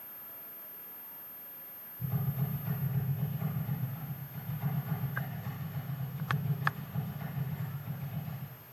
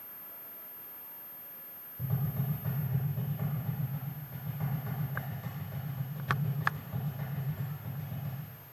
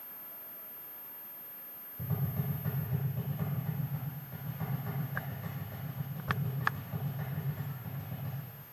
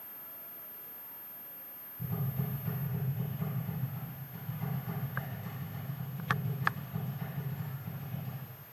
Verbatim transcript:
(no speech)